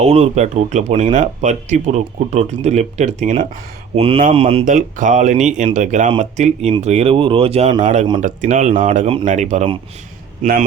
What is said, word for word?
அவுலூர்பேட் ரூட்டில் போனீங்கன்னா பருத்திப்புரம் கூட்ரோட்லேருந்து லெஃப்ட் எடுத்திங்கன்னா உண்ணாமந்தல் காலனி என்ற கிராமத்தில் இன்று இரவு ரோஜா நாடக மன்றத்தினால் நாடகம் நடைபெறும். நாம்